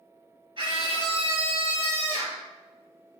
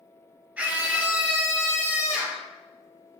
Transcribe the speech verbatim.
(no speech)